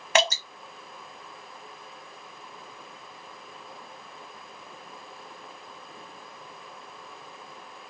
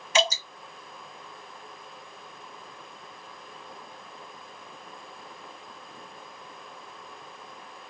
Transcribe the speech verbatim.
(no speech)